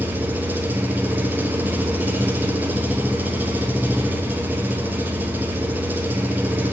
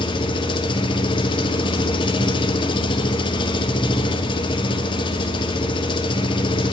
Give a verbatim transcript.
(no speech)